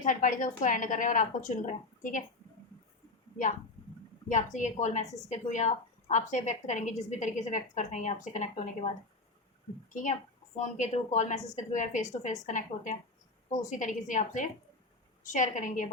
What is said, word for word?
Third party से उसको add कर रहे हैं और आपको चुन रहे हैं, ठीक है, या या आपसे ये कॉल मैसेज के थ्रू या आपसे व्यक्त करेंगे, जिस भी तरीके से व्यक्त करते हैं आपसे कनेक्ट होने के बाद, ठीक है, फ़ोन के थ्रू, कॉल मैसेज के थ्रू या फेस टू फेस कनेक्ट होते हैं, तो उसी तरीके से आपसे शेयर करेंगे।